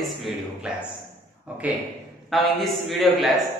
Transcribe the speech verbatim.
this video class. Okay, now in this video class